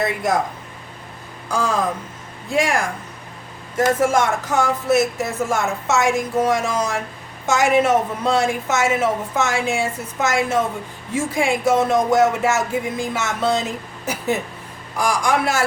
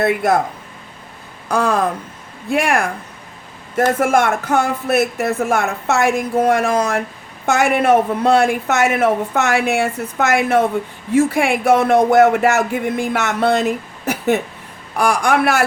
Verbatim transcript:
There you go. Um, yeah, there's a lot of conflict. There's a lot of fighting going on. Fighting over money, fighting over finances, fighting over you can't go nowhere without giving me my money. uh, I'm not